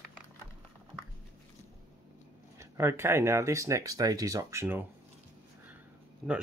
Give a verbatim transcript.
Okay, now this next stage is optional.